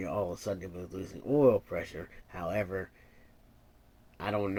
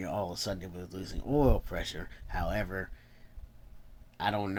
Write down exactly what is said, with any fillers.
all of a sudden it was losing oil pressure. However, I don't